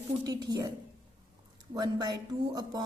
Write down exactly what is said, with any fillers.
put it here, one by two upon